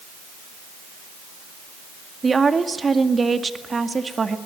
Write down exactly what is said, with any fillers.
The artist had engaged Passage for his